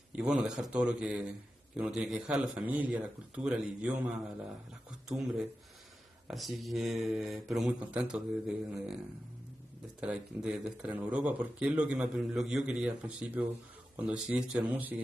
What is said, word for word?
y bueno, dejar todo lo que, que uno tiene que dejar, la familia, la cultura, el idioma, la, las costumbres. Así que, pero muy contento de, de, de, de, estar, aquí, de, de estar en Europa, porque es lo que, me, lo que yo quería al principio cuando decidí estudiar música.